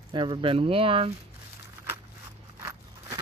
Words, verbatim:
Never been worn.